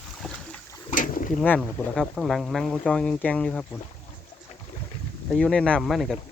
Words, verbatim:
ทีมงานครับผมนะครับตั้งหลังนั่งจองแกงๆอยู่ครับผมแต่อยู่ในน้ำมันนี่กับ